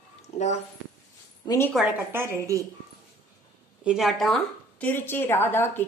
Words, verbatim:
இந்த மினி கொழக்கட்டை ரெடி. இதாட்டம் திருச்சி ராதா கிச்சன்.